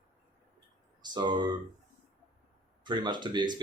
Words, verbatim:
So pretty much to be expected.